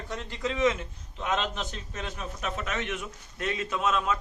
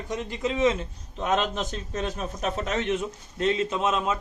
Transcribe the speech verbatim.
ખરીદી કરવી હોય ને તો આરાધના સિલ્ક પેલેસમાં ફટાફટ આવી જજો. ડેઈલી તમારા માટે